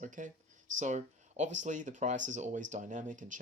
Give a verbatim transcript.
Okay, so obviously the price is always dynamic and